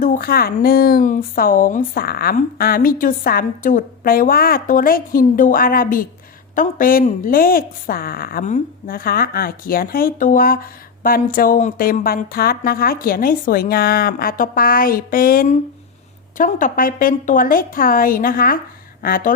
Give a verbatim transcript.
ดูค่ะหนึ่ง สอง สามอ่ามีจุดสามจุดแปลว่าตัวเลขฮินดูอาราบิกต้องเป็นเลขสามนะคะอ่าเขียนให้ตัวบรรจงเต็มบรรทัดนะคะเขียนให้สวยงามอ่าต่อไปเป็นช่องต่อไปเป็นตัวเลขไทยนะคะอ่าตัว